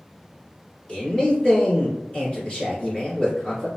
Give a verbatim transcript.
Anything, answered the Shaggy Man with confidence.